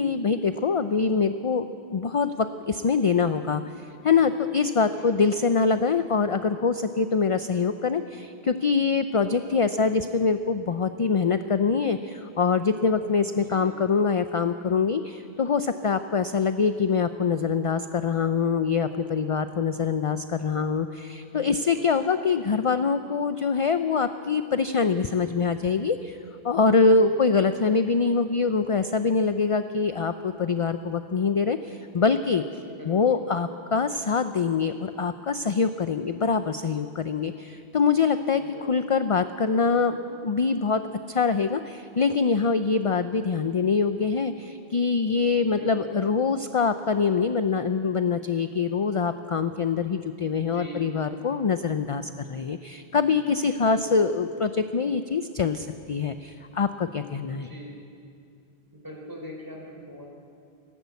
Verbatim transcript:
भाई देखो अभी मेरे को बहुत वक़्त इसमें देना होगा, है ना? तो इस बात को दिल से ना लगाएँ और अगर हो सके तो मेरा सहयोग करें क्योंकि ये प्रोजेक्ट ही ऐसा है जिस पे मेरे को बहुत ही मेहनत करनी है और जितने वक़्त मैं इसमें काम करूँगा या काम करूँगी तो हो सकता है आपको ऐसा लगे कि मैं आपको नज़रअंदाज़ कर रहा हूँ या अपने परिवार को नज़रअंदाज़ कर रहा हूँ। तो इससे क्या होगा कि घरवालों को जो है वो आपकी परेशानी भी समझ में आ जाएगी और कोई गलतफ़हमी भी नहीं होगी और उनको ऐसा भी नहीं लगेगा कि आप परिवार को वक़्त नहीं दे रहे, बल्कि वो आपका साथ देंगे और आपका सहयोग करेंगे, बराबर सहयोग करेंगे। तो मुझे लगता है कि खुलकर बात करना भी बहुत अच्छा रहेगा, लेकिन यहाँ ये बात भी ध्यान देने योग्य है कि ये मतलब रोज़ का आपका नियम नहीं बनना बनना चाहिए कि रोज़ आप काम के अंदर ही जुटे हुए हैं और परिवार को नज़रअंदाज कर रहे हैं। कभी किसी ख़ास प्रोजेक्ट में ये चीज़ चल सकती है। आपका क्या कहना है?